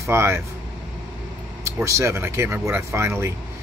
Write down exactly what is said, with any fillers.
five or seven. I can't remember what I finally